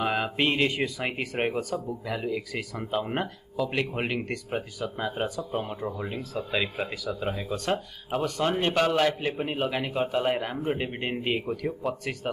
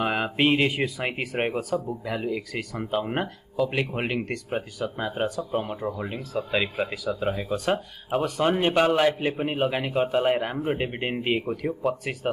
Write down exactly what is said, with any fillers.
P ratio सैंतीस रहेको छ, बुक भ्यालु एक सय सन्ताउन्न, पब्लिक होल्डिङ तीस प्रतिशत मात्र छ, प्रमोटर होल्डिङ सत्तरी प्रतिशत रहेको छ। अब सन नेपाल लाइफले पनि लगानीकर्तालाई राम्रो डिभिडेन्ड दिएको थियो, पच्चीस